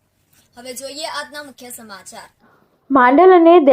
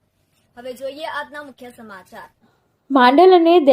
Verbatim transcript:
હવે જોઈએ આજના મુખ્ય સમાચાર. માંડલ અને